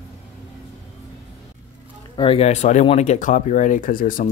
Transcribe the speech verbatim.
Alright guys, so I didn't want to get copyrighted because there's some